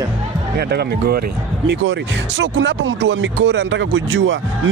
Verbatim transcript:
Mimi nataka Migori. Migori. So kuna hapo mtu wa Migori anataka kujua